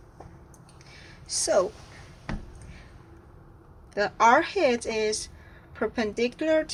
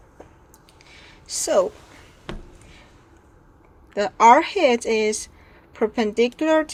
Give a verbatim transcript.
So the R head is perpendicular